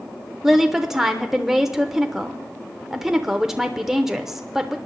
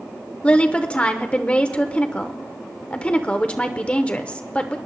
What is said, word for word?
Lily for the time had been raised to a pinnacle, a pinnacle which might be dangerous, but